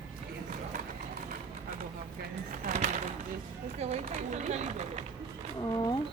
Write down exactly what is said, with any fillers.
Oh.